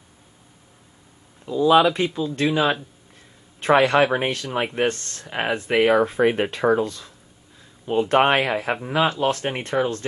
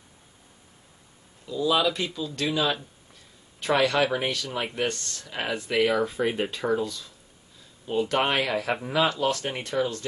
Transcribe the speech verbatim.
A lot of people do not try hibernation like this as they are afraid their turtles will die. I have not lost any turtles